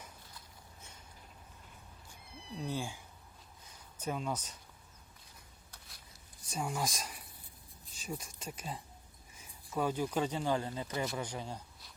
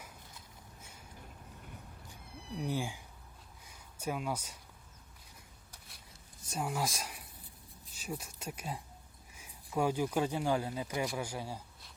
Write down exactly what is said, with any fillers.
Ні. Це у нас... Це у нас... Що тут таке? Клаудіо кардиналі, не преображення.